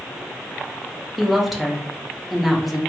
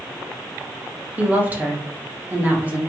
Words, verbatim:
He loved her, and that was enough.